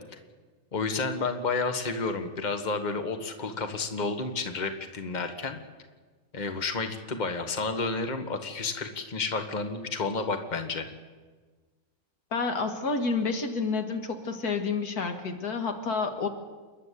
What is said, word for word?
O yüzden ben bayağı seviyorum. Biraz daha böyle old school kafasında olduğum için rap dinlerken e, hoşuma gitti bayağı. Sana da öneririm, At iki yüz kırk ikinin şarkılarının birçoğuna bak bence. Ben aslında yirmi beşi dinledim. Çok da sevdiğim bir şarkıydı. Hatta o